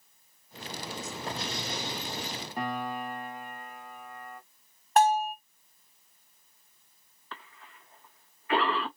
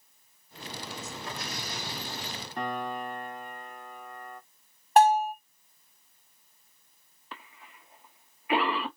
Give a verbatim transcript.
(no speech)